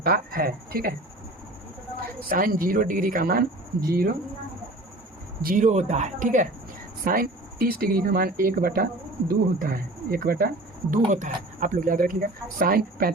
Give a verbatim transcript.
का है, ठीक है। साइन जीरो डिग्री का मान जीरो जीरो होता है, ठीक है। साइन तीस डिग्री का मान एक बटा दो होता है, एक बटा दो होता है, आप लोग याद रखिएगा। साइन